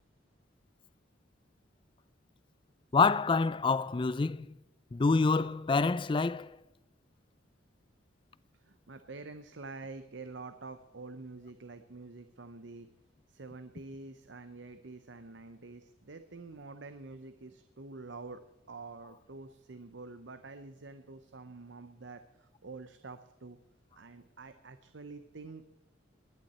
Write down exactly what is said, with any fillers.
What kind of music do your parents like? My parents like a lot of old music, like music from the seventies and eighties and nineties. They think modern music is too loud or too simple, but I listen to some of that old stuff too. And I actually think